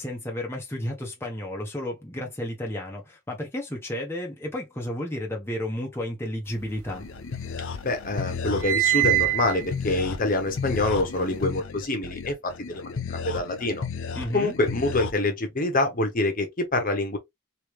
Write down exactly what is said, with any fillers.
senza aver mai studiato spagnolo, solo grazie all'italiano. Ma perché succede? E poi cosa vuol dire davvero mutua intelligibilità? Beh, eh, quello che hai vissuto è normale perché italiano e spagnolo sono lingue molto simili e infatti derivano entrambe dal latino. Mhm. Comunque, mutua intellegibilità vuol dire che chi parla lingue